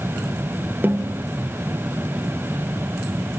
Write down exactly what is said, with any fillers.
(no speech)